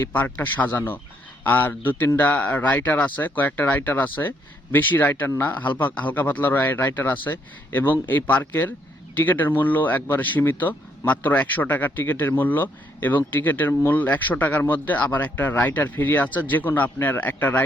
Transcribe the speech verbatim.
এই পার্কটা সাজানো। আর দু তিনটা রাইটার আছে, কয়েকটা রাইটার আছে, বেশি রাইটার না, হালকা হালকা পাতলা রাইটার আছে। এবং এই পার্কের টিকিটের মূল্য একবারে সীমিত, মাত্র একশো টাকা টিকিটের মূল্য। এবং টিকিটের মূল্য একশো টাকার মধ্যে আবার একটা রাইটার ফ্রি আছে, যে কোনো আপনার একটা